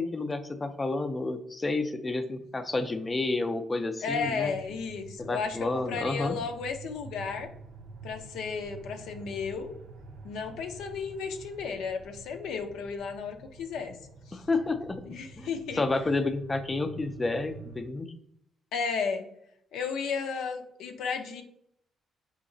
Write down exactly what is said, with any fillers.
que lugar que você tá falando, eu sei, você devia ficar só de meia ou coisa assim, né? É, Você isso. Eu vai acho que eu pulando. compraria Aham. logo esse lugar para ser para ser meu, não pensando em investir nele, era para ser meu, para eu ir lá na hora que eu quisesse. Só vai poder brincar quem eu quiser, brinque. É, eu ia ir para